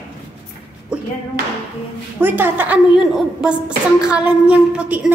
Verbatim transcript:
Uy, yan, uy, tata, ano yun? O, bas, sangkalan niyang puti na